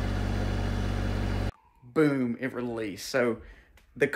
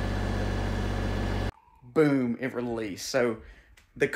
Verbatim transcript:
boom, it released. So the